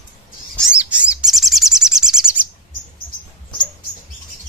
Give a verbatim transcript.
(no speech)